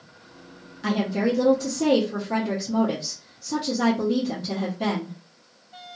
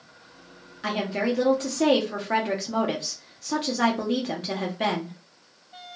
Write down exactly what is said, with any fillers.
I have very little to say for Frederick's motives, such as I believe them to have been.